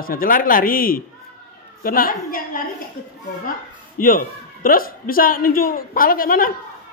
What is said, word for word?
Sengaja lari-lari. Karena lari kayak gitu. Yo, terus bisa ninju kepala kayak mana?